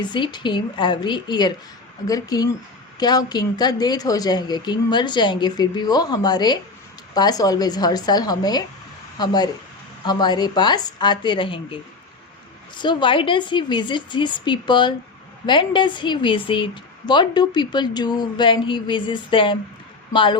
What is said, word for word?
Visit him every year. अगर king क्या king का डेथ हो जाएंगे, किंग मर जाएंगे, फिर भी वो हमारे पास ऑलवेज हर साल हमें हमारे हमारे पास आते रहेंगे। सो why does he visit his people, when does he visit, what do people do when he visits them. मालूम